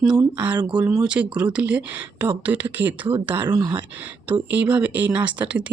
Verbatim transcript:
নুন আর গোলমরিচের গুঁড়ো দিলে টক দইটা খেতেও দারুণ হয়। তো এইভাবে এই নাস্তাটি